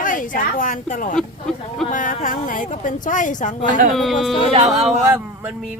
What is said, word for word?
สร้อยสังวานตลอดมาทางไหนก็เป็นสร้อยสังวานเราเอาว่ามันมี